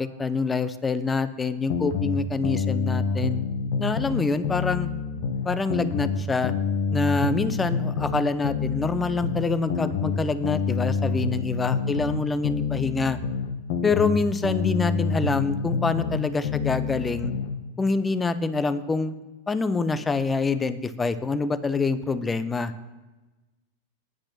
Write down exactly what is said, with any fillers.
Apektuhan yung lifestyle natin, yung coping mechanism natin, na alam mo yun, parang parang lagnat siya na minsan akala natin normal lang talaga magka magkalagnat, 'di ba? Sasabihin ng iba, kailangan mo lang 'yan ipahinga. Pero minsan 'di natin alam kung paano talaga siya gagaling, kung hindi natin alam kung paano muna siya i-identify kung ano ba talaga yung problema.